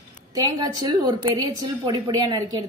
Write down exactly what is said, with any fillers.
தேங்காய் சில் ஒரு பெரிய சில் பொடி பொடியா நறுக்கி